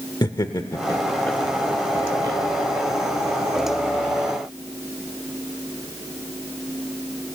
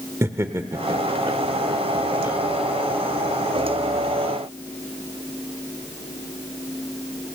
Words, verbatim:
(no speech)